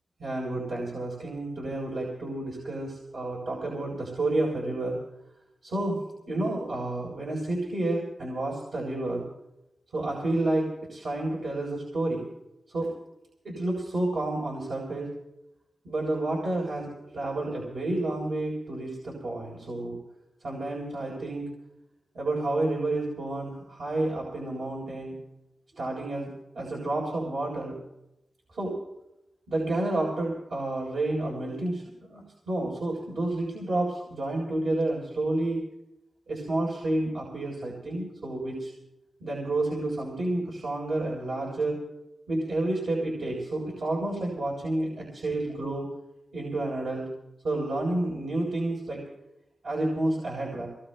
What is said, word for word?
Yeah, I'm good. Thanks for asking. Today, I would like to discuss, uh, talk about the story of a river. So, you know, uh, when I sit here and watch the river, so I feel like it's trying to tell us a story. So, it looks so calm on the surface, but the water has traveled a very long way to reach the point. So, sometimes I think about how a river is born high up in the mountain, starting as, as the drops of water. So, that gather after uh, rain or melting sh- uh, snow. So those little drops join together and slowly a small stream appears, I think, so which then grows into something stronger and larger with every step it takes. So it's almost like watching a child grow into an adult. So learning new things like as it moves ahead, right?